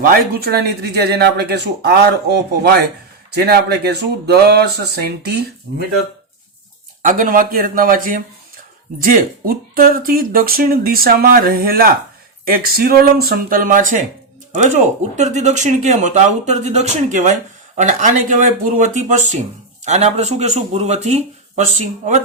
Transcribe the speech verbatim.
Y ગૂંચળાની ત્રિજ્યા જેને આપણે કહેશું આર ઓફ વાય, જેને આપણે કહેશું દસ સેન્ટીમીટર. આગળનું વાક્ય રચના વાંચીએ. જે ઉત્તરથી દક્ષિણ દિશામાં રહેલા એક શિરોલંબ સમતલમાં છે. હવે જો ઉત્તરથી દક્ષિણ કેમ હોય તો આ ઉત્તરથી દક્ષિણ કહેવાય અને આને કહેવાય પૂર્વથી પશ્ચિમ. આને આપણે શું કહેશું? પૂર્વથી પશ્ચિમ. હવે